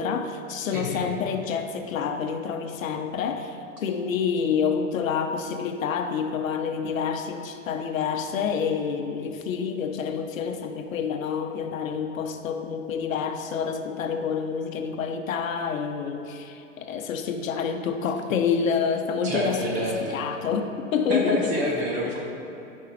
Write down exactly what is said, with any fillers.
Ci sono sempre jazz e club, li trovi sempre, quindi ho avuto la possibilità di provarne di diversi in città diverse e il feeling, cioè l'emozione è sempre quella, no? Di andare in un posto comunque diverso, ad ascoltare buone musiche di qualità e eh, sorseggiare il tuo cocktail, sta molto Certo, certo. diversificato. Sì, è vero.